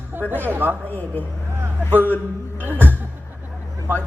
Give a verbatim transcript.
เป็นพระเอกเหรอพระเอกดิปืน